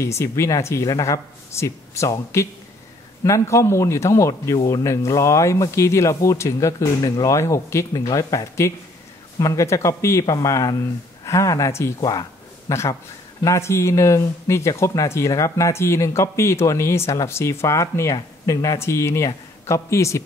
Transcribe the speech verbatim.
สี่สิบวินาทีแล้วนะครับสิบสองกิกนั้นข้อมูลอยู่ทั้งหมดอยู่หนึ่งร้อยเมื่อกี้ที่เราพูดถึงก็คือหนึ่งร้อยหกกิกหนึ่งร้อยแปดกิกมันก็จะ copy ประมาณห้านาทีกว่านะครับนาทีหนึ่งนี่จะครบนาทีแล้วครับนาทีหนึ่ง copy ตัวนี้สำหรับ ซี ฟาสต์ เนี่ยหนึ่งนาทีเนี่ย copy สิบ